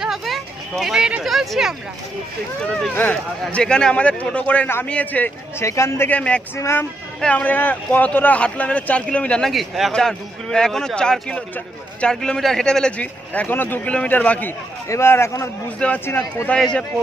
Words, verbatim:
যেখানে আমাদের টোটো করে নামিয়েছে সেখান থেকে ম্যাক্সিমাম আমরা কতটা হাঁটলাম, এটা চার কিলোমিটার নাকি, এখনো চার কিলো চার কিলোমিটার হেঁটে ফেলেছি, এখনো দু কিলোমিটার বাকি। এবার এখনো বুঝতে পারছি না কোথায় এসে